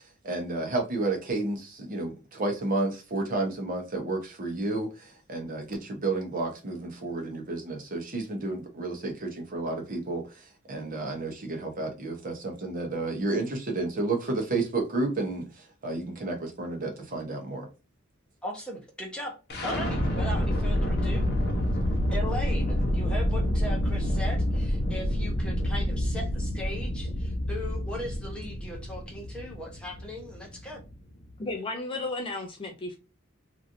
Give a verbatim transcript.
and uh, help you at a cadence, you know, twice a month, four times a month that works for you, and uh, get your building blocks moving forward in your business. So she's been doing real estate coaching for a lot of people, and uh, I know she could help out you if that's something that uh, you're interested in. So look for the Facebook group, and uh, you can connect with Bernadette to find out more. Awesome. Good job. All right. Without any further ado, Elaine, you heard what uh, Chris said. If you could kind of set the stage, who, what is the lead you're talking to? What's happening? Let's go. Okay, one little announcement before.